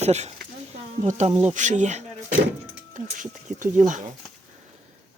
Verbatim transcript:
бо там лопші є. Так що такі то діла.